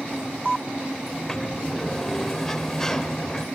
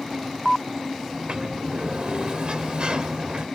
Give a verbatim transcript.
(no speech)